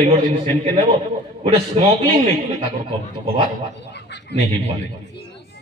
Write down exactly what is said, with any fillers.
जिन सेन के नेबो गोटे स्मगलिंग नहीं ताकर तो कबार नहीं पारे।